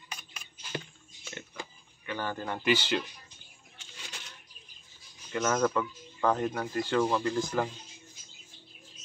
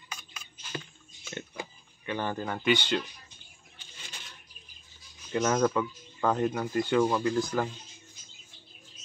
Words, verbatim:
Ito. Kailangan natin ng tissue. Kailangan sa pagpahid ng tissue, mabilis lang.